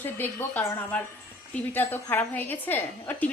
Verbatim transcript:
দেখবো, কারণ আমার টিভিটা তো খারাপ হয়ে গেছে। টিভি